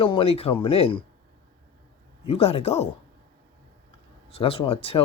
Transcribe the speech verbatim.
no money coming in, you got to go. So that's why I tell